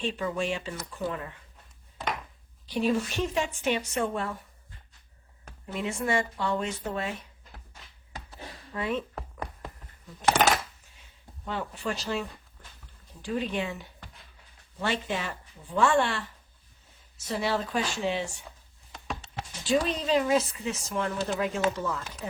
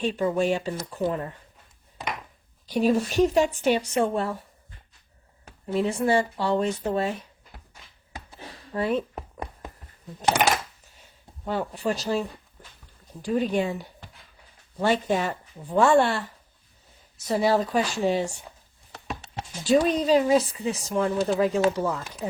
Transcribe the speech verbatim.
paper way up in the corner. Can you believe that stamped so well? I mean, isn't that always the way? Right? Okay. Well, unfortunately, we can do it again. Like that. Voila! So now the question is, do we even risk this one with a regular block? And